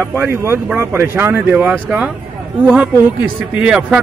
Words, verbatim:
व्यापारी वर्ग बड़ा परेशान है। देवास का ऊहा पोह की स्थिति है, अफरा